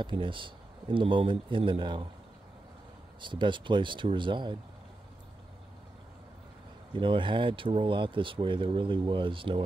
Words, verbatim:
happiness in the moment, in the now. It's the best place to reside. You know, it had to roll out this way. There really was no